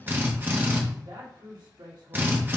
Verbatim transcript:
That fruit strikes home.